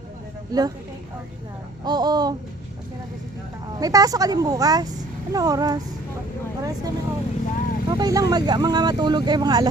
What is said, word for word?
Lo. Oo. May pasok ka din bukas? Ano oras? Oras kami oras. Okay lang mag, mga matulog kayo mga alas